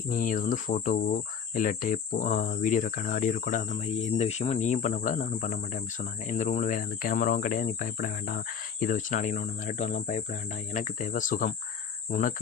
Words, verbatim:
நீ இது வந்து ஃபோட்டோவோ இல்லை டேப்போ வீடியோ ரெக்கார்டு ஆடியோ ரெக்கார்டு அந்த மாதிரி எந்த விஷயமும் நீயும் பண்ணக்கூடாது, நானும் பண்ண மாட்டேன் அப்படின்னு சொன்னாங்க. இந்த ரூமில் வேறு அந்த கேமராவும் கிடையாது, நீ பயப்பட வேண்டாம், இதை வச்சு நாளைக்கு நான் ஒன்று மிரட்டுவான்லாம் பயப்பட வேண்டாம், எனக்கு தேவை சுகம், உனக்கு